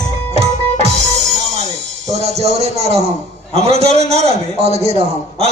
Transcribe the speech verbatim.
तोरा जोरे ना रहम हमरा जोरे ना रहबे अलगे रहम।